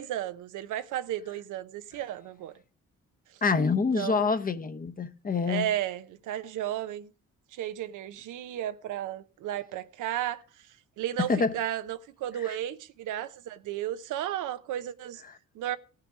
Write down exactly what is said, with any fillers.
anos. Ele vai fazer dois anos esse ano agora. Ah, é um Então, jovem ainda. É. é, ele tá jovem, cheio de energia para lá e para cá. Ele não fica, não ficou doente, graças a Deus. Só coisas normais